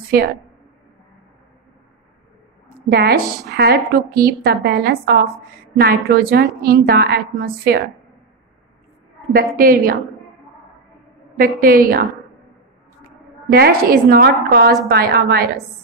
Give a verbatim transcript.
sphere dash help to keep the balance of nitrogen in the atmosphere. Bacteria. Bacteria dash is not caused by a virus.